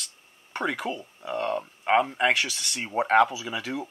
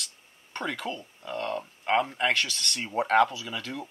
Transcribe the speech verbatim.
pretty cool. Um, I'm anxious to see what Apple's going to do